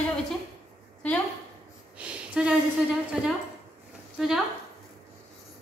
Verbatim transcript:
जाओ बच्चे, सो जाओ, सो जाओ, सो जाओ, सो जाओ, सो जाओ।